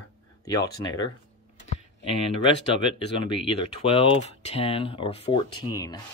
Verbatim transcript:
the alternator. And the rest of it is going to be either twelve, ten, or fourteen.